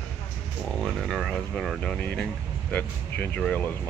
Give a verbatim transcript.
Woman and her husband are done eating. That ginger ale is